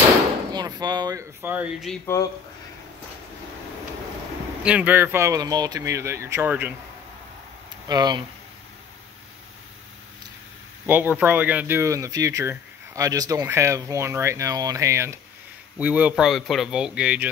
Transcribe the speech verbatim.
want to fire, fire your Jeep up and verify with a multimeter that you're charging. Um, what we're probably going to do in the future, I just don't have one right now on hand. We will probably put a volt gauge in.